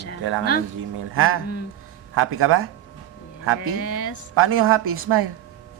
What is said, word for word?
Kailangan no? ng Gmail, ha? Mm-hmm. Happy ka ba? Yes. Happy? Paano yung happy? Smile.